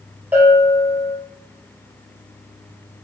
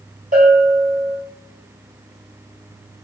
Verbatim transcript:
(no speech)